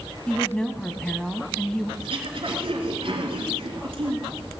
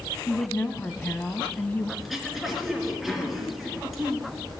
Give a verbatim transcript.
He would know her peril, and he would...